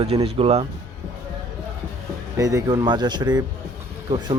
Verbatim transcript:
জিনিসগুলা। এই দেখুন মাজার শরীফ খুব সুন্দর।